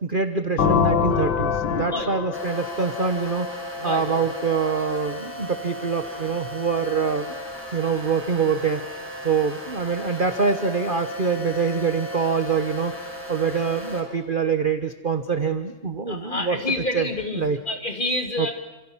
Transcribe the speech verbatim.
Great Depression in nineteen thirties. That's why I was kind of concerned, you know, uh, about uh, the people of, you know, who are, uh, you know, working over there. So, I mean, and that's why I said, I asked you like, whether he's getting calls, or, you know, or whether uh, people are like ready to sponsor him. Uh, Wh- uh, What's the he's getting picture interviews. like? Uh, he is uh, Okay.